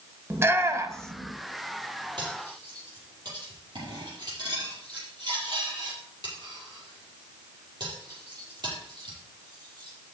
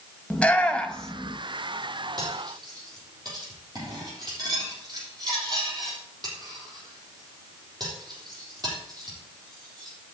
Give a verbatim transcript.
(no speech)